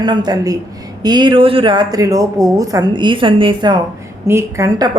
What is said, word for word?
అన్నం తల్లి, ఈరోజు రాత్రిలోపు సన్ ఈ సందేశం నీ కంట